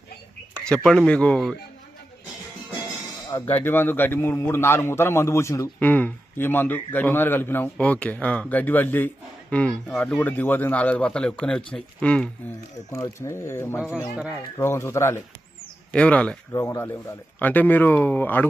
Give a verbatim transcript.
చెప్పండి. మీకు గడ్డి మందు గడ్డి మూడు మూడు నాలుగు మూతల మందు పోసిండు. ఈ మందు గడ్డి మందులు కలిపినాం. ఓకే. గడ్డి వడ్డీ అడ్లు కూడా దిగుబడి నాలుగైదు బత్తాలు ఎక్కువనే వచ్చినాయి. ఎక్కువనే వచ్చినాయి. మంచిగా రోగం సూత్రాలే ఏం రాలే. రోగం రాలే ఏం రాలే. అంటే మీరు అడుగు